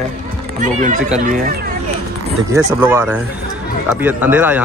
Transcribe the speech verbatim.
हम लोग भी एंट्री कर लिए हैं। देखिए सब लोग आ रहे हैं, अभी अंधेरा है यहाँ।